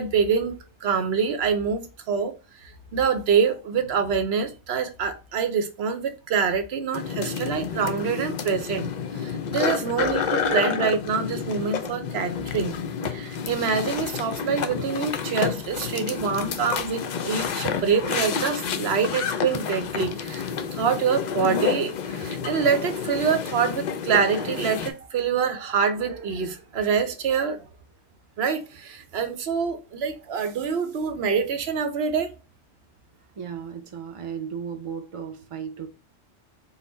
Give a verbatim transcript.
Beginning calmly, I move through the day with awareness. That I, I respond with clarity, not hostile. I grounded and present. There is no need to plan right now. This moment for catching. Imagine a soft light within your chest, a steady warm calm with each breath. Let the light spin gently throughout your body and let it fill your thought with clarity. Let it fill your heart with ease. Rest here, right? And so, like, uh, do you do meditation every day? Yeah, it's uh, I do about uh, five to